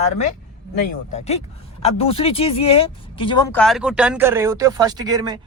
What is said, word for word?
Car में नहीं होता है। ठीक, अब दूसरी चीज ये है कि जब हम कार को टर्न कर रहे होते हैं फर्स्ट गियर में